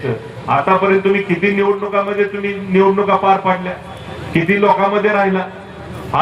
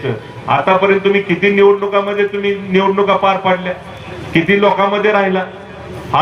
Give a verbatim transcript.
आतापर्यंत तुम्ही किती निवडणुकामध्ये तुम्ही निवडणुका पार पाडल्या, किती लोकांमध्ये राहिला,